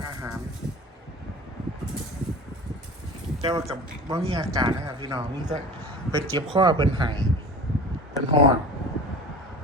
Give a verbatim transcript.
อาหารแต่ว่ากับว่ามีอาการนะครับพี่น้องนี่จะเป็นเจ็บข้อเป็นหายเป็นหอด